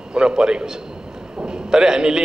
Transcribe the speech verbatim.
हुन परेको छ। तर हामीले